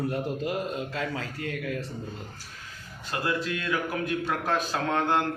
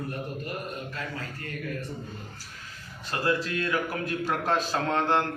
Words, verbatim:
जात होतं, काय माहिती आहे का या संदर्भात? सदरची रक्कम जी प्रकाश समाधान